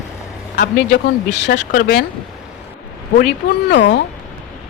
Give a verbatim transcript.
আপনি যখন বিশ্বাস করবেন, পরিপূর্ণ